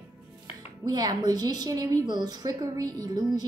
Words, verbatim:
We have Magician in reverse, Trickery, Illusion.